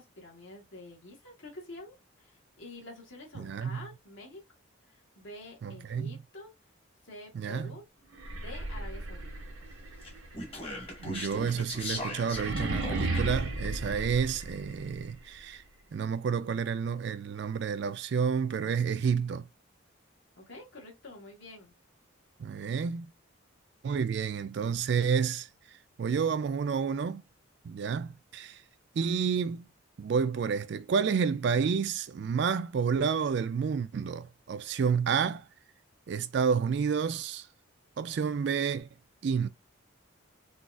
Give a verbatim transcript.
pirámides de Giza, creo que se llama. Y las opciones son ya. A, México, B, okay. Egipto, C, Perú, D, Arabia Saudita. Yo eso sí lo he escuchado, lo he visto en una película. Esa es, eh, no me acuerdo cuál era el, no, el nombre de la opción, pero es Egipto. Ok, correcto, muy bien. Muy bien. Muy bien, entonces, voy yo, vamos uno a uno, ¿ya? Y voy por este. ¿Cuál es el país más poblado del mundo? Opción A, Estados Unidos. Opción B, India.